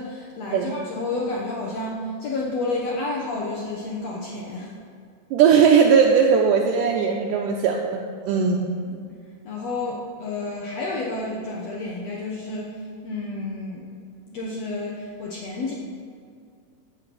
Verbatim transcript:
来这块之后又感觉好像这个多了一个爱好，就是先搞钱。对对对，我现在也是这么想的。嗯，然后呃还有一个转折点应该就是嗯就是我前几